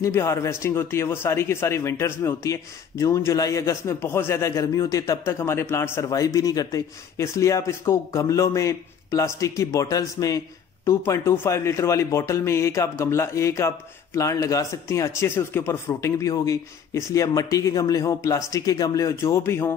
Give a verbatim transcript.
जितनी भी हार्वेस्टिंग होती है वो सारी की सारी विंटर्स में होती है। जून जुलाई अगस्त में बहुत ज़्यादा गर्मी होती है, तब तक हमारे प्लांट सर्वाइव भी नहीं करते। इसलिए आप इसको गमलों में, प्लास्टिक की बॉटल्स में, two point two five litre वाली बोतल में एक आप गमला एक आप प्लांट लगा सकती हैं, अच्छे से उसके ऊपर फ्रूटिंग भी होगी। इसलिए अब मिट्टी के गमले हों, प्लास्टिक के गमले हो, जो भी हों,